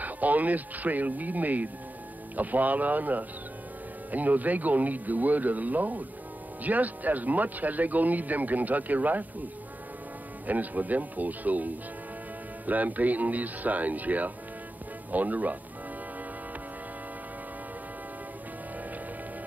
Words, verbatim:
on this trail we made a fall on us. And, you know, they gonna need the word of the Lord just as much as they gonna need them Kentucky rifles. And it's for them poor souls that I'm painting these signs here on the rock.